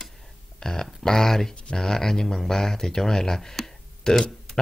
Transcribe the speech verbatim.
à, ba đi đó, a nhân bằng ba thì chỗ này là tự